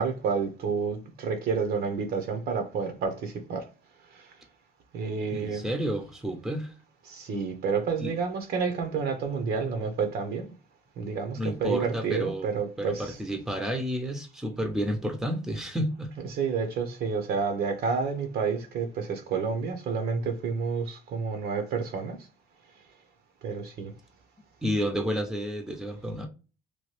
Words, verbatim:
al cual tú requieres de una invitación para poder participar. ¿En Eh, serio? Súper. sí, pero pues Y digamos que en el campeonato mundial no me fue tan bien. Digamos no que fue importa, divertido, pero, pero pero pues participar ahí es súper bien importante. sí, de hecho sí, o sea, de acá de mi país que pues es Colombia, solamente fuimos como nueve personas, pero sí. ¿Y dónde fue la sede de ese campeonato?